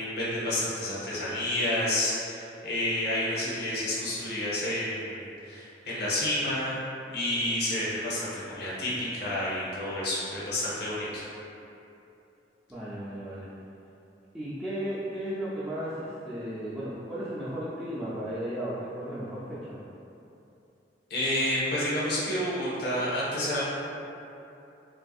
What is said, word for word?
Venden bastantes artesanías, eh, hay unas iglesias construidas en, en la cima y se vende bastante comida típica y todo eso, es bastante bonito. ¿Y qué, qué es lo que más, este, bueno, cuál es el mejor clima para ir allá o qué, cuál es la mejor fecha? Eh, pues digamos que Bogotá antes era